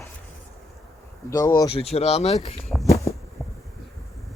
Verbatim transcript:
dołożyć ramek.